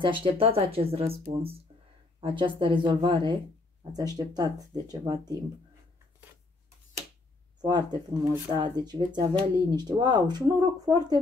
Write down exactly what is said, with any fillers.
Ați așteptat acest răspuns, această rezolvare, ați așteptat de ceva timp. Foarte frumos, da, deci veți avea liniște. Wow, și un noroc foarte